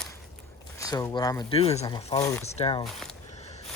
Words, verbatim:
So what I'm gonna do is I'm gonna follow this down